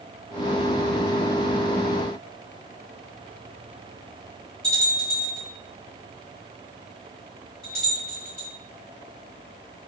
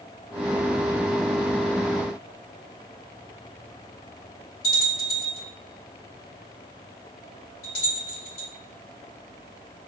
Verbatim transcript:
(no speech)